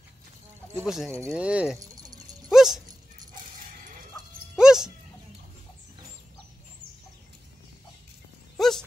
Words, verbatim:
Ini bos ya, nggih. Bos. Bos. Bos.